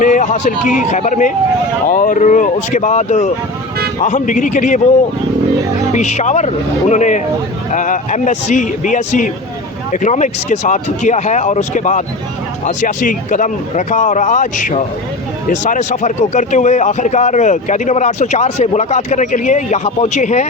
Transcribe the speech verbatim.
हासिल की खैबर में, और उसके बाद अहम डिग्री के लिए वो पेशावर उन्होंने M S C B S C economics के साथ किया है, और उसके बाद सियासी कदम रखा, और आज इस सारे सफ़र को करते हुए आखिरकार कैदी नंबर आठ सौ चार से मुलाकात करने के लिए यहाँ पहुँचे हैं।